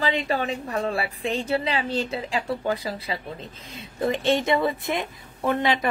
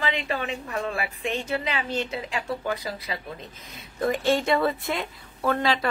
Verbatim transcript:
আমার এটা অনেক ভালো লাগছে, এই জন্য আমি এটা এত প্রশংসা করি। তো এইটা হচ্ছে ওড়নাটা।